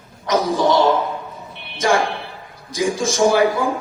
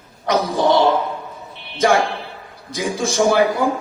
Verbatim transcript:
আল্লাহ, যাক, যেহেতু সময় কম